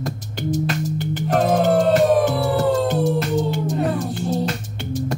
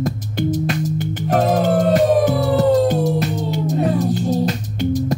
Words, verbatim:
Magic.